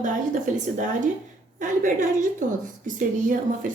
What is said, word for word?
da felicidade é a liberdade de todos, que seria uma felicidade